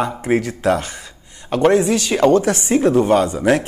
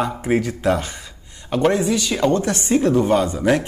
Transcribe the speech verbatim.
acreditar. Agora existe a outra sigla do Vasa, né?